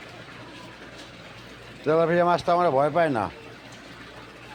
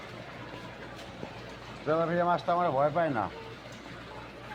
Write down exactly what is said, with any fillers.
Tilapia মাছটা আমার ভয় পায় না।